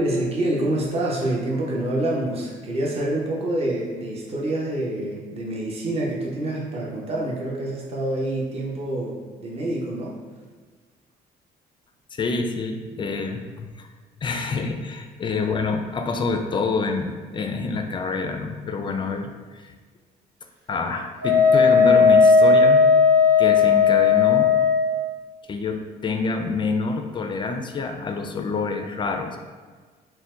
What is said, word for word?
Ezequiel, ¿cómo estás? Oye, tiempo que no hablamos. Quería saber un poco de, de historias de, de medicina que tú tienes para contarme. Creo que has estado ahí tiempo de médico, ¿no? Sí, sí. eh, eh, bueno, ha pasado de todo en, en- en la carrera, ¿no? Pero bueno, a ver. Ah, te, te voy a contar una historia que desencadenó que yo tenga menor tolerancia a los olores raros.